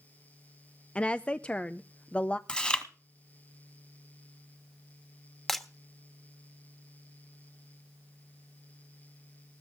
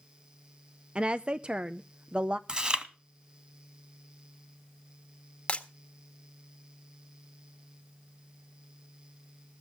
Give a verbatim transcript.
And as they turned, the light...